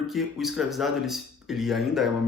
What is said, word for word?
porque o escravizado ele, ele ainda é uma